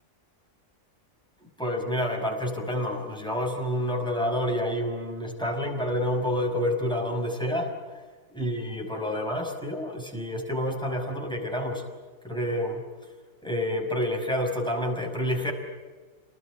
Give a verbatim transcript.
Pues mira, me parece estupendo. Nos llevamos un ordenador y ahí un Starlink para tener un poco de cobertura donde sea. Y por lo demás, tío, si es que podemos estar viajando lo que queramos. Creo que eh, privilegiados totalmente. Privilegiados.